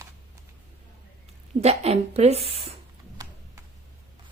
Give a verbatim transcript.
The Empress,